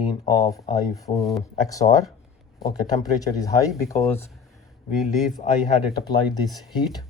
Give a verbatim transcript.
of iPhone X R. Okay, temperature is high because we leave I had it applied this heat